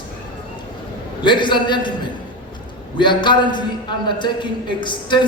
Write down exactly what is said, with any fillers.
Ladies and gentlemen, we are currently undertaking extensive